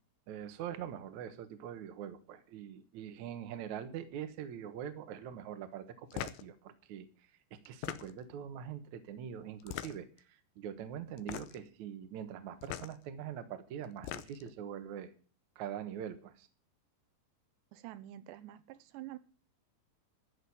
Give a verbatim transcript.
Eso es lo mejor de ese tipo de videojuegos, pues. Y, y en general de ese videojuego es lo mejor, la parte cooperativa, porque es que se vuelve todo más entretenido. Inclusive, yo tengo entendido que si mientras más personas tengas en la partida, más difícil se vuelve cada nivel, pues. O sea, mientras más personas